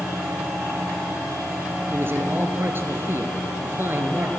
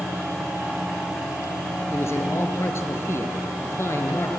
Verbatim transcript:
He was in all parts of the field, flying now